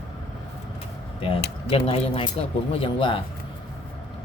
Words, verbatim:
แต่ยังไงยังไงก็ผมก็ยังว่า